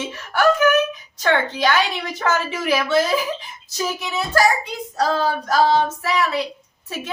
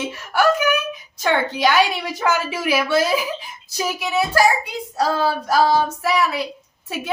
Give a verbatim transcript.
Okay, turkey. I ain't even trying to do that, but chicken and turkey uh, um salad together.